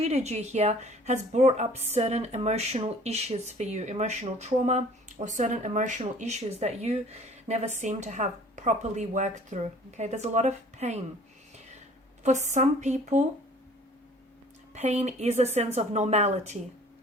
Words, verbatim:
energy here has brought up certain emotional issues for you, emotional trauma, or certain emotional issues that you never seem to have properly worked through. Okay, there's a lot of pain. For some people, pain is a sense of normality.